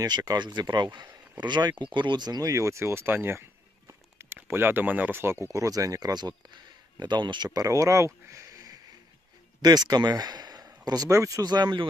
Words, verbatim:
Я ще кажу, зібрав врожай кукурудзи. Ну і оці останні поля до мене росла кукурудза. Я якраз от недавно що переорав. Дисками розбив цю землю.